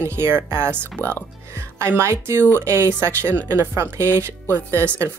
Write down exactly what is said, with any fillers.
in here as well. I might do a section in the front page with this in